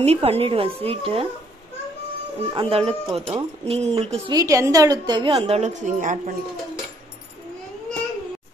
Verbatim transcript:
கம்மி பண்ணிடுவேன் ஸ்வீட்டு. அந்த அளவுக்கு போதும். நீங்கள் உங்களுக்கு ஸ்வீட் எந்த அளவுக்கு தேவையோ அந்த அளவுக்கு நீங்கள் ஆட் பண்ணிக்கலாம்.